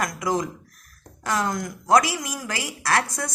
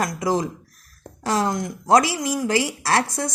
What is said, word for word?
control. Um, what do you mean by access